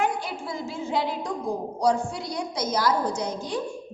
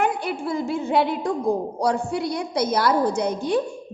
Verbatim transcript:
then it will be ready to go, और फिर ये तैयार हो जाएगी